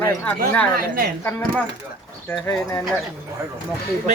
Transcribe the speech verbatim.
Này, à, cái này, căn lắm á. Cái này này, một tí